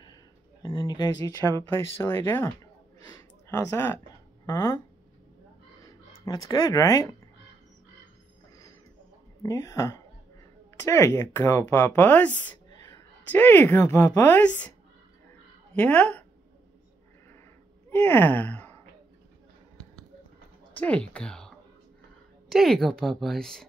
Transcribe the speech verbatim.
And then you guys each have a place to lay down. How's that? Huh? That's good, right? Yeah. There you go, Papas. There you go, Papas. Yeah? Yeah. There you go. There you go, Papas.